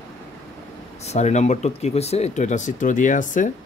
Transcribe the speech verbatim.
চাৰি নম্বৰটোত কি কৈছে এইটো এটা চিত্ৰ দিয়া আছে